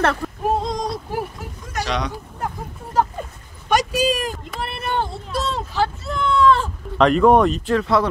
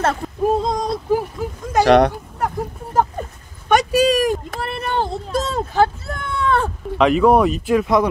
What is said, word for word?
자, 파이팅! 이번에는 옥동 가자! 아, 이거 입질 파악은